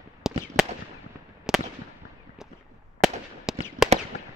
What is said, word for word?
(no speech)